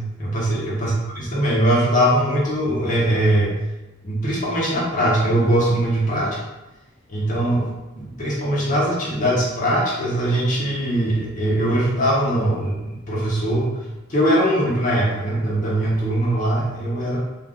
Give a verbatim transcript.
Eu passei eu passei por isso também, eu ajudava muito, eh eh, principalmente na prática, eu gosto muito de prática, então, principalmente nas atividades práticas, a gente e eu ajudava no o professor, que eu era o único na época, né, da da minha turma lá, eu era